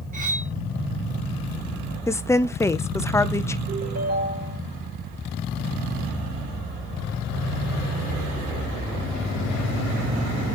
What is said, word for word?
His thin face was hardly changed.